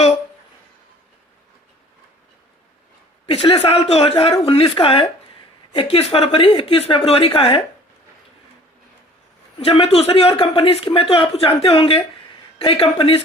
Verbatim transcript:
पिछले साल दो हज़ार उन्नीस का है, इक्कीस फरवरी इक्कीस फरवरी का है, जब मैं दूसरी और कंपनीज की, मैं तो आप जानते होंगे कई कंपनीज